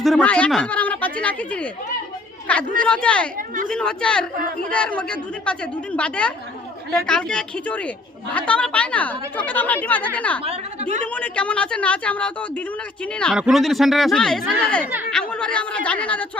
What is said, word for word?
ধরে পাচ্ছেন না? আমরা পাচ্ছি না কিছু রে। দুদিন হচ্ছে দুদিন হচ্ছে ঈদের মধ্যে দুদিন পাচ্ছে, দুদিন বাদে কালকে খিচুড়ি ভাত তো আমরা পাই না, চোখে তো আমরা ডিমা দেখে না। দিদিমণি কেমন আছে না আছে আমরা তো দিদিমণিকে চিনি না। মানে কোনোদিন সেন্টারে আসেনি? না, এই সেন্টারে আঙ্গনবাড়ি আমরা জানি না।